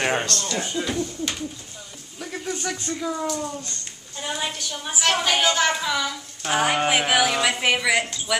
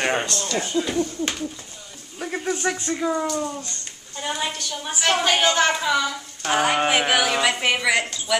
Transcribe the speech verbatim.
Look at the sexy girls. And I like to show my Hi, Playbill dot com. I like Playbill. You're my favorite website.